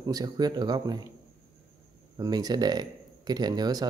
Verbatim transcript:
cũng sẽ khuyết ở góc này. Và mình sẽ để cái thẻ nhớ sau